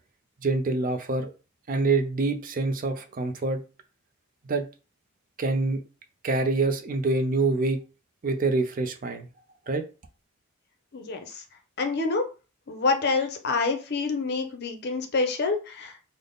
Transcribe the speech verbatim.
gentle laughter, and a deep sense of comfort that can carry us into a new week with a refreshed mind, right? Yes. And you know what else I feel make weekend special?